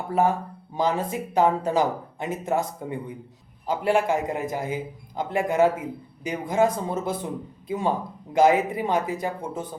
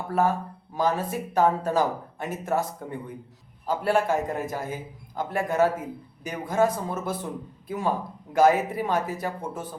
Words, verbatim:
आपला मानसिक ताणतणाव आणि त्रास कमी होईल. आपल्याला काय करायचे आहे, आपल्या घरातील देवघरासमोर बसून किंवा गायत्री मातेच्या फोटोसमोर